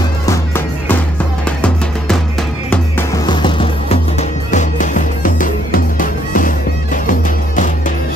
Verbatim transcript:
(no speech)